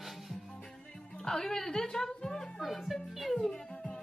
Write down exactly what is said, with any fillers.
Oh, you ready to do it, Travis? Oh, so cute.